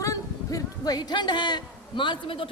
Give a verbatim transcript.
फिर वही ठंड है, मार्च में तो